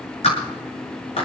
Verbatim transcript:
(no speech)